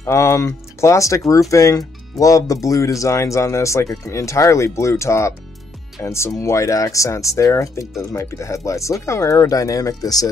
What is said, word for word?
Um, plastic roofing. Love the blue designs on this, like an entirely blue top and some white accents there. I think those might be the headlights. Look how aerodynamic this is.